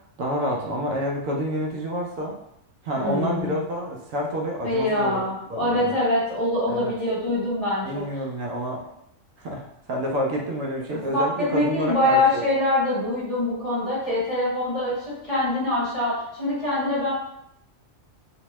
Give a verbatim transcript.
Daha rahatım ama eğer bir kadın yönetici varsa yani onlar Hmm. biraz daha sert oluyor, acımasız Ya, oluyor. evet evet ol- Evet. olabiliyor. Duydum ben çok. Bilmiyorum yani ona sen de fark ettin mi öyle bir şey? Fark Özellikle etmek değil, kadınlara bayağı karşı. şeyler de duydum bu konuda ki telefonda açıp kendini aşağı, şimdi kendine ben